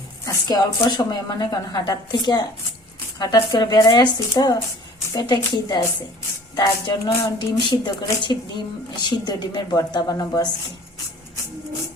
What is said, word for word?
আজকে অল্প সময় মনে করেন হঠাৎ থেকে হঠাৎ করে বেড়াই আসছি তো পেটে খিদে আছে, তার জন্য ডিম সিদ্ধ করেছি। ডিম সিদ্ধ ডিমের ভর্তা বানাবো আজকে।